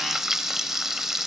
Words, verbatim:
(no speech)